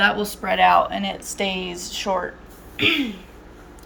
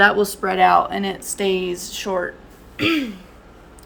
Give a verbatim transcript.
that will spread out and it stays short.